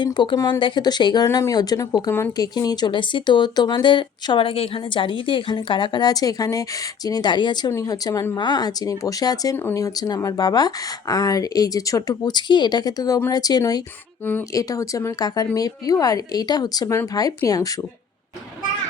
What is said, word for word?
Pokemon দেখে, তো সেই কারণে আমি ওর জন্য পোকেমন কেকই নিয়ে চলে এসেছি। তো তোমাদের সবার আগে এখানে জানিয়ে দিই এখানে কারা কারা আছে। এখানে যিনি দাঁড়িয়ে আছে উনি হচ্ছে আমার মা, আর যিনি বসে আছেন উনি হচ্ছেন আমার বাবা। আর এই যে ছোট্ট পুচকি, এটাকে তো তোমরা চেনোই, এটা হচ্ছে আমার কাকার মেয়ে পিউ, আর এইটা হচ্ছে আমার ভাই প্রিয়াংশু।